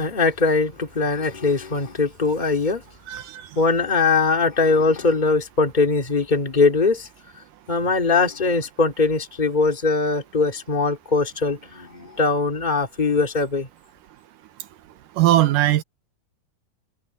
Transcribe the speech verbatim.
I try to plan at least one trip to a year. One uh, at I also love spontaneous weekend getaways. Uh, my last uh, spontaneous trip was uh, to a small coastal town a few years away. Oh, nice.